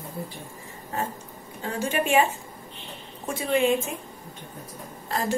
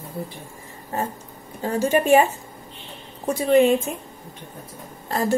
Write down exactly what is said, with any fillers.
দুটো দুটো পেঁয়াজ কুচি করে নিয়েছি।